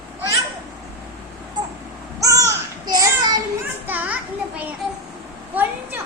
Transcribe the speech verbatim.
பேச ஆரம்பிச்சுட்டான் இந்த பையன். கொஞ்சம்